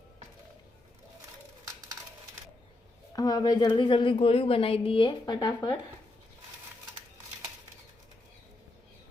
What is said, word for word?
હવે આપણે જલ્દી જલ્દી ગોળીઓ બનાવી દઈએ ફટાફટ.